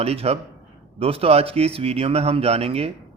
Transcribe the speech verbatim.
Knowledge hub. दोस्तों आज की इस वीडियो में हम जानेंगे